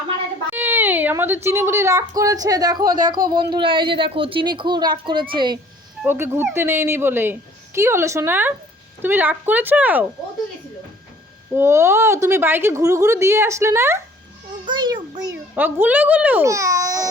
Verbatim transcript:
আমাদের চিনি বুড়ি রাগ করেছে, দেখো দেখো বন্ধুরা, এই যে দেখো চিনি খুব রাগ করেছে ওকে ঘুরতে নেয়নি বলে। কি হলো সোনা, তুমি রাগ করেছো? ও তুমি বাইকে ঘুরু ঘুরু দিয়ে আসলে না? ও গুলো গুলো